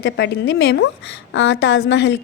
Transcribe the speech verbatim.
అయితే పడింది. మేము తాజ్మహల్